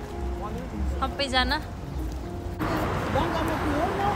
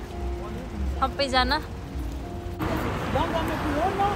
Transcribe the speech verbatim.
सबैजना